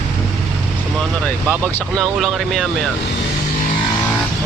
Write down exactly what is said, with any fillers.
Sumana rin. Babagsak na ang ulang rin maya maya.